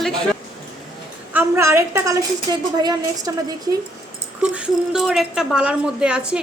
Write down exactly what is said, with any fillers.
আমরা আরেকটা কালেকশন দেখবো ভাইয়া। নেক্সট আমরা দেখি, খুব সুন্দর একটা বালার মধ্যে আছে।